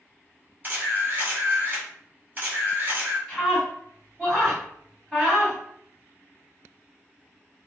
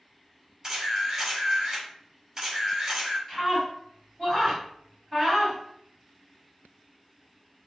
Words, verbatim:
Ah! Wah! Ah!